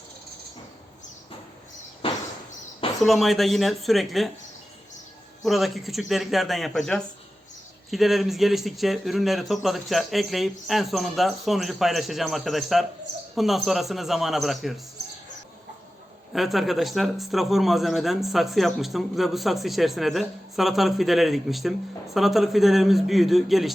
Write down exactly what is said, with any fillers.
Sulamayı da yine sürekli buradaki küçük deliklerden yapacağız. Fidelerimiz geliştikçe, ürünleri topladıkça ekleyip en sonunda sonucu paylaşacağım arkadaşlar. Bundan sonrasını zamana bırakıyoruz. Evet arkadaşlar, strafor malzemeden saksı yapmıştım ve bu saksı içerisine de salatalık fideleri dikmiştim. Salatalık fidelerimiz büyüdü, gelişti.